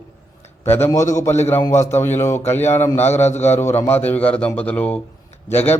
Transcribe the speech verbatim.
పెదమోదుగుపల్లి గ్రామ వాస్తవ్యులు కళ్యాణం నాగరాజు గారు, రమాదేవి గారు దంపతులు, జగ